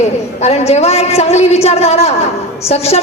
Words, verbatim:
कारण जेव्हा एक चांगली विचारधारा सक्षम